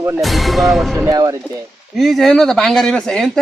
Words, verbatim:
নেবুটি মা বসে নে আমার এতে ই যেন ভাঙ্গারি বেছে